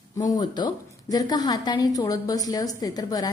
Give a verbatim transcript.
मऊ होतं. जर का हाताने चोळत बसले असते तर बराच